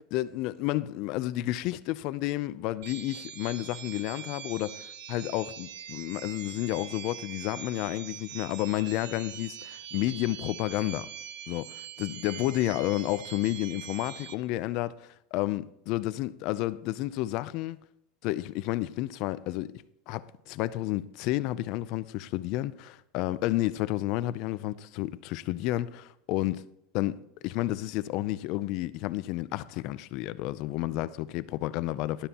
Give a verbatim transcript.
Man, also die Geschichte von dem, wie ich meine Sachen gelernt habe oder halt auch, also das sind ja auch so Worte, die sagt man ja eigentlich nicht mehr, aber mein Lehrgang hieß Medienpropaganda. So, das, der wurde ja dann auch zur Medieninformatik umgeändert. Ähm, so, das sind, also das sind so Sachen, so ich, ich meine, ich bin zwar, also ich habe zweitausendzehn habe ich angefangen zu studieren, ähm, äh, nee, zweitausendneun habe ich angefangen zu, zu studieren und dann, ich meine, das ist jetzt auch nicht irgendwie, ich habe nicht in den achtzigern studiert oder so, wo man sagt, so, okay, Propaganda war dafür